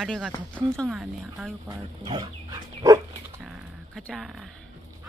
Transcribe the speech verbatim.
아래가 더 풍성하네. 아이고 아이고. 자 가자.